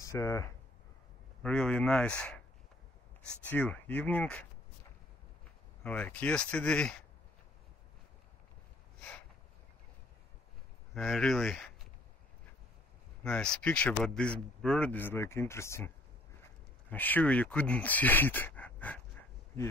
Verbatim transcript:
It's a really nice still evening, like yesterday. A really nice picture, but this bird is like interesting. I'm sure you couldn't see it.